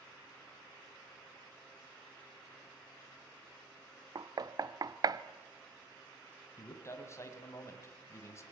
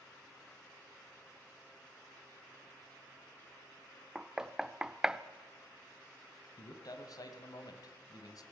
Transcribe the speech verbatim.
He looked out of sight in a moment, leaving